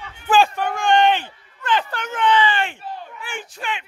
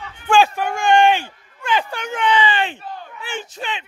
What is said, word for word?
Referee! Referee! He tripped!